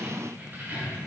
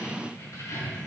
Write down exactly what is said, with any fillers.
(no speech)